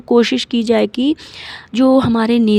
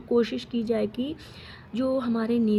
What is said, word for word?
कोशिश की जाए कि जो हमारे